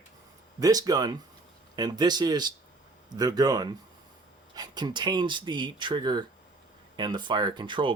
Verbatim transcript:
This gun, and this is the gun, contains the trigger and the fire control